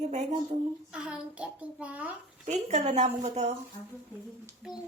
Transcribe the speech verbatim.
Okay, bye nga to. I'm getting back. Pink color na mo ba to? Pink.